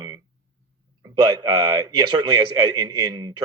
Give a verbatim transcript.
but uh, yeah, certainly as uh, in in terms